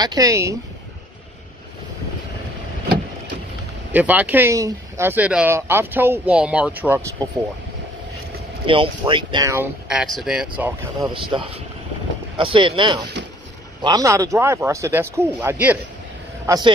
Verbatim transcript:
I came, if I came, I said, uh, I've told Walmart trucks before, you know, breakdown, accidents, all kind of other stuff. I said, now, well, I'm not a driver. I said, that's cool. I get it. I said,